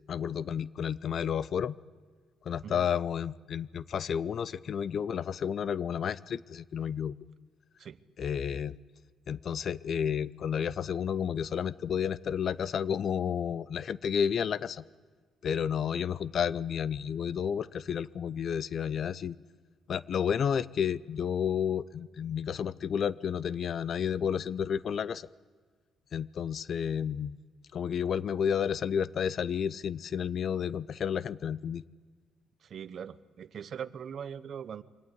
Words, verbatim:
me acuerdo con, con el tema de los aforos, cuando Mm, estábamos en, en- en fase uno si es que no me equivoco, la fase uno era como la más estricta, si es que no me equivoco. sí, Eh, entonces, eh, cuando había fase uno como que solamente podían estar en la casa como la gente que vivía en la casa. Pero no, yo me juntaba con mis amigos y todo, porque al final como que yo decía, ya, sí. Bueno, lo bueno es que yo, en, en mi caso particular, yo no tenía a nadie de población de riesgo en la casa. Entonces, como que igual me podía dar esa libertad de salir sin, sin el miedo de contagiar a la gente, ¿me entendí? sí, claro. Es que ese era el problema, yo creo,